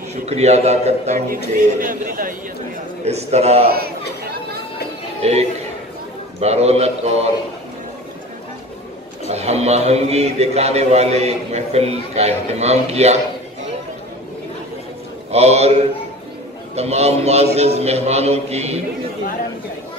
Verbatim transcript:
शुक्रिया अदा करता हूं कि इस तरह एक बारोलक और हम आहंगी दिखाने वाले एक महफिल का एहतमाम किया और तमाम मुअज़्ज़िज़ मेहमानों की